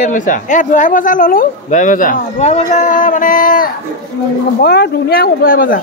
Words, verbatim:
এ দুৱাই বজা ললো দুৱাই বজা দুৱাই বজা মানে বৰ ধুনীয়া দুৱাই বজা